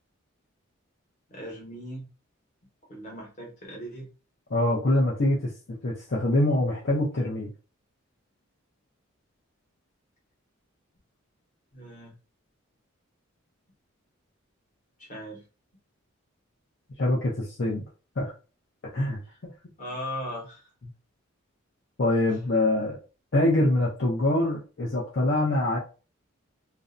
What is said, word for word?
ارميه كلما احتجت اليه. اه، كل ما تيجي تس- تستخدمه او محتاجه بترميه. آه، مش عارف. شبكة الصيد. اه. طيب، آه، تاجر من التجار إذا اقتنعنا